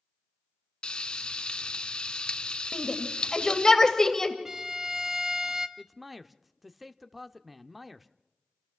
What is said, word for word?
Beating, and you'll never see me again. It's Myers, the safe deposit man, Myers.